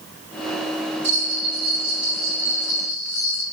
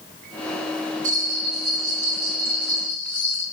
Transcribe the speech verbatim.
(no speech)